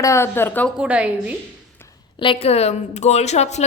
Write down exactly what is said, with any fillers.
ఇక్కడ దొరకవు కూడా ఇవి. లైక్ గోల్డ్ షాప్స్లో